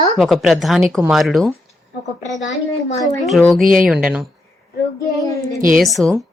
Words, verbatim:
ఒక ప్రధాని కుమారుడు ఒక ప్రధాని కుమారుడు రోగి అయి ఉండెను. యేసు